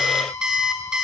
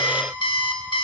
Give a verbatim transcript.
(no speech)